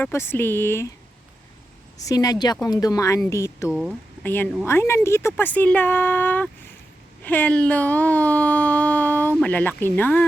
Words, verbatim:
Purposely, sinadya kong dumaan dito. Ayan o. Ay, nandito pa sila. Hello. Malalaki na.